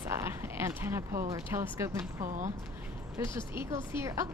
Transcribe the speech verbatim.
uh, antenna pole or telescoping pole. There's just eagles here. Oh,